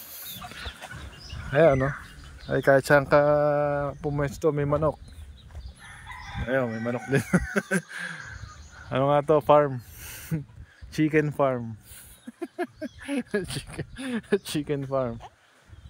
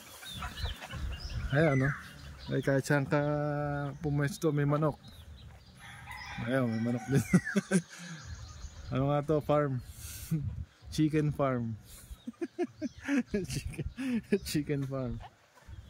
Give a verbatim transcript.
Ayan, no? Ay kahit saan ka pumwesto may manok. Ayun, may manok din. Ano nga to? Farm. Chicken farm. Chicken, chicken farm.